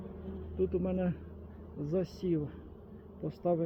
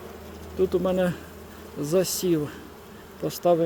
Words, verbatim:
Тут у мене засів. Поставив